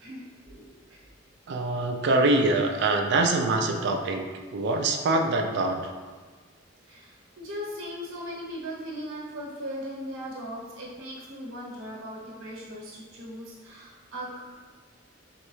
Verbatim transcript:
Uh, career, uh, that's a massive topic. What sparked that thought? Just seeing so many people feeling unfulfilled in their jobs, it makes me wonder about the pressures to choose a